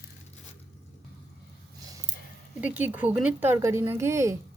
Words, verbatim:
এটা কি ঘুগনির তরকারি নাকি?